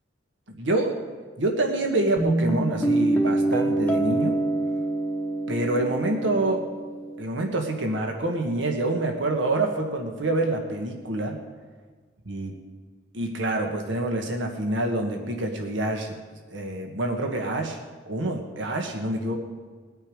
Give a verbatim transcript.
Yo yo también veía Pokémon así bastante de niño, pero el momento el momento así que marcó mi niñez, y aún me acuerdo ahora, fue cuando fui a ver la película y y claro, pues tenemos la escena final donde Pikachu y Ash, eh, bueno, creo que Ash, uno, Ash, si no me equivoco,